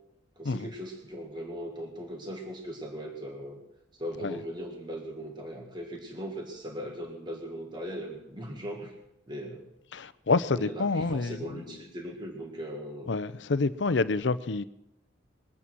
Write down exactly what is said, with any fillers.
Quand c'est quelque Mmh. chose qui dure vraiment autant de temps comme ça, je pense que ça doit être, euh, ça doit vraiment Ouais. venir d'une base de volontariat. Après, effectivement, en fait, si ça va- vient d'une base de volontariat, il y a beaucoup moins de gens, mais euh, Ouais, ça il n'y en a dépend, plus hein, mais forcément l'utilité non plus. Donc, euh, ouais, ça dépend. Il y a des gens qui,